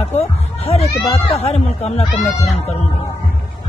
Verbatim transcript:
को हर एक बात का, हर मनोकामना को मैं पूर्ण करूंगी।